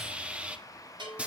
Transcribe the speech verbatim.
(no speech)